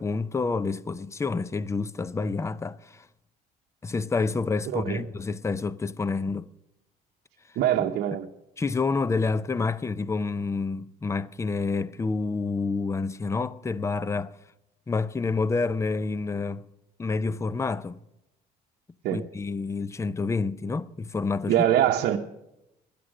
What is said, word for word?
appunto l'esposizione, se è giusta, sbagliata, se stai Ok. sovraesponendo, se stai sottoesponendo. Vai avanti, vai avanti. Ci sono delle altre macchine, tipo mm, macchine più anzianotte, barra macchine moderne in eh, medio formato, Sì. quindi il centoventi, no? Il formato Le, le centoventi. Hassel.